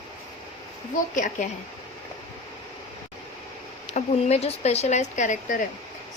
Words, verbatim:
वो क्या क्या है। अब उनमें जो स्पेशलाइज्ड कैरेक्टर है,